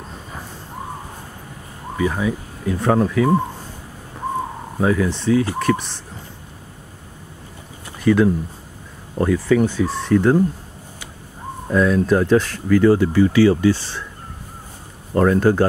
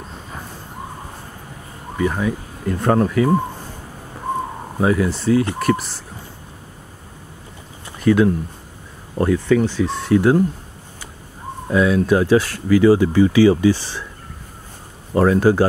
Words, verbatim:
behind, in front of him. Now you can see he keeps hidden, or he thinks he's hidden. And uh, just video the beauty of this Oriental garden.